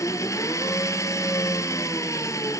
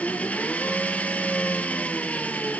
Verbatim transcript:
(no speech)